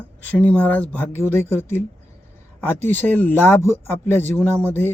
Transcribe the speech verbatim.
शनी महाराज भाग्योदय करतील. अतिशय लाभ आपल्या जीवनामध्ये